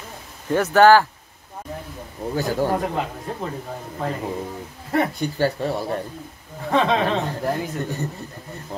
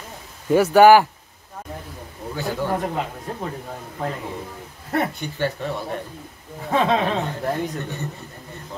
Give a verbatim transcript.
Yes da. हो गएछ त नजक भएको रहेछ बढी पहिला शीत प्याज भयो हल्का दामी छ